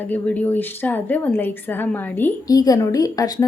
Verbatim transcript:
ಹಾಗೆ ವಿಡಿಯೋ ಇಷ್ಟ ಆದರೆ ಒಂದು ಲೈಕ್ ಸಹ ಮಾಡಿ. ಈಗ ನೋಡಿ ಅರ್ಶಿನ